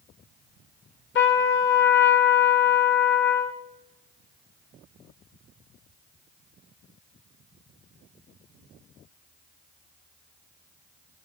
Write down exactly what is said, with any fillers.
(no speech)